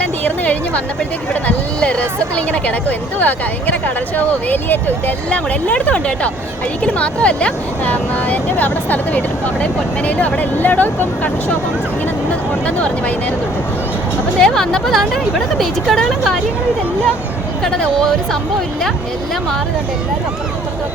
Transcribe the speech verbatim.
തീർന്നു കഴിഞ്ഞ് വന്നപ്പോഴത്തേക്ക് ഇവിടെ നല്ല രസത്തിൽ ഇങ്ങനെ കിടക്കും. എന്തുവാ ഭയങ്കര കടൽക്ഷോഭവും വേലിയേറ്റവും ഇതെല്ലാം കൂടെ എല്ലായിടത്തും ഉണ്ട് കേട്ടോ. അഴീക്കൽ മാത്രമല്ല, എൻ്റെ അവിടെ സ്ഥലത്ത് വീട്ടിലും അവിടെ പൊന്മനയിലും അവിടെ എല്ലായിടവും ഇപ്പം കടൽക്ഷോഭം ഇങ്ങനെ നിന്ന് ഉണ്ടെന്ന് പറഞ്ഞു വൈകുന്നേരം തൊട്ട്. അപ്പം ദേ വന്നപ്പോൾ താണ്ട് ഇവിടുത്തെ ബെജിക്കടകളും കാര്യങ്ങളും ഇതെല്ലാം കട ഒരു സംഭവം ഇല്ല, എല്ലാം മാറുന്നുണ്ട്. എല്ലാവരും അപ്പുറത്തും ഇപ്പുറത്തും